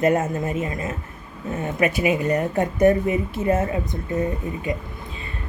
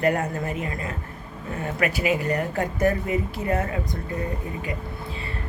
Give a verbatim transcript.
இதெல்லாம் அந்த மாதிரியான பிரச்சனைகளை கர்த்தர் வெறுக்கிறார் அப்படின்னு சொல்லிட்டு இருக்கேன்.